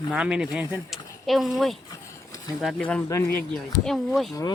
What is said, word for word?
મામીની fan છે ને એવું હોય. આટલી વાર દંડ વેગી હોય એવું હોય.